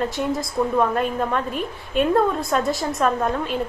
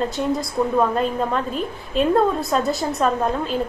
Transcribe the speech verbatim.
Changes கொண்டு வாங்க. இந்த மாதிரி எந்த ஒரு சஜஷன்ஸாக இருந்தாலும் எனக்கு